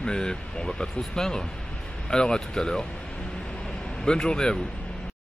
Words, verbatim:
mais bon, on va pas trop se plaindre. Alors à tout à l'heure. Bonne journée à vous.